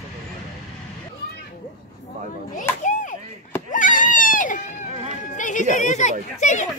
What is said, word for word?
Five on. Make it! Run! Stay, stay, stay, stay, stay.